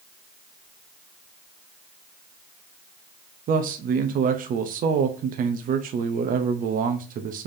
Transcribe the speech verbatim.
Thus, the intellectual soul contains virtually whatever belongs to the